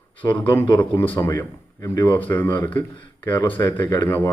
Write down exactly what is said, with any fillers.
സ്വർഗം തുറക്കുന്ന സമയം എം ഡി വാസുദേവൻ നായർക്ക് കേരള സാഹിത്യ അക്കാദമി അവാർഡ്